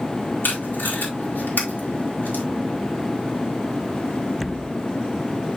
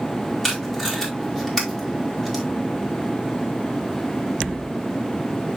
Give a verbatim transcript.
(no speech)